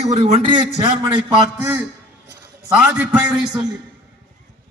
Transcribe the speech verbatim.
ஒரு ஒன்றிய சேர்மனை பார்த்து சாதி பெயரை சொல்லி